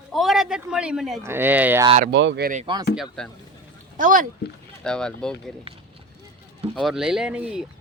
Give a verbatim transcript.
Over જ નથી મળી મને હજી. એ યાર બહુ કરી. કોણ કેપ્ટન? ધવલ. ધવલ બહુ કરી. ઓવર લઈ લે ને.